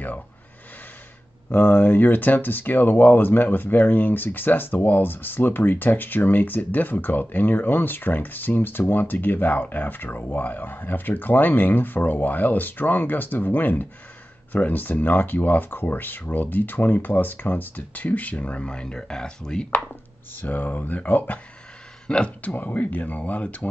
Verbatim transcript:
video. Uh, your attempt to scale the wall is met with varying success. The wall's slippery texture makes it difficult, and your own strength seems to want to give out after a while. After climbing for a while, a strong gust of wind threatens to knock you off course. Roll d twenty plus Constitution, reminder athlete. So there, oh, another twenty. We're getting a lot of twenty.